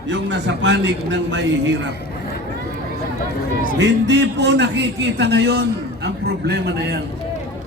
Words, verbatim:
yung nasa panig ng mahihirap. Hindi po nakikita ngayon ang problema na yan.